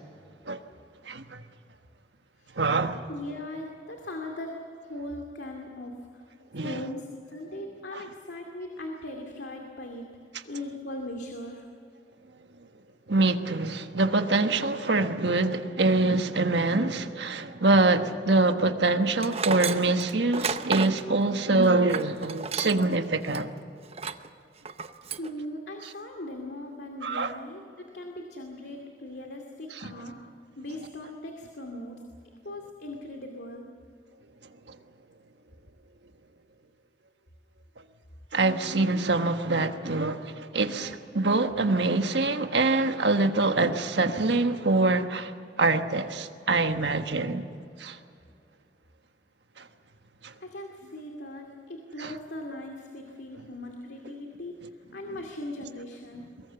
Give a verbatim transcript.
हाँ Yeah, that's another whole can of worms. Something I'm excited and terrified by it in equal measure. Me too. The potential for good is immense, but the potential for misuse is also significant. Hmm, I saw a demo of an A I that can be generate realistic art based on text promotes. It was incredible. I've seen some of that too. It's both amazing and a little unsettling for artists, I imagine. I can see that it blurs the lines between human creativity and machine generation.